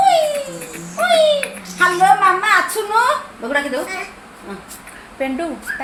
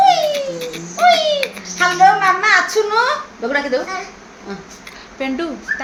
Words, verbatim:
Hello मामा अच्छुनु ढोकड़ा के दो पेंटू।